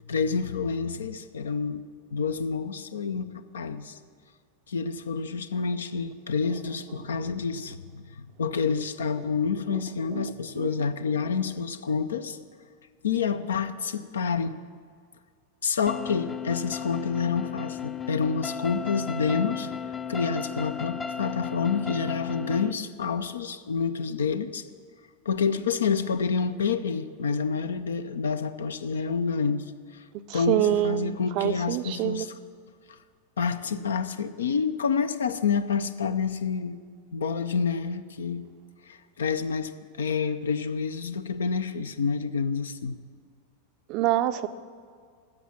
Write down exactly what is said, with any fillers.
três influencers, eram duas moças e um rapaz, que eles foram justamente presos por causa disso, porque eles estavam influenciando as pessoas a criarem suas contas e a participarem. Só que essas contas eram falsas, eram umas contas demos criadas pela própria plataforma que gerava ganhos falsos, muitos deles, porque, tipo assim, eles poderiam perder, mas a maioria das apostas eram ganhos. Então, sim, isso fazia com faz que as sentido. pessoas participassem e começassem, né, a participar desse bola de neve que traz mais é, prejuízos do que benefícios, né, digamos assim. Nossa,